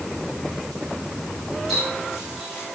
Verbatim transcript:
(no speech)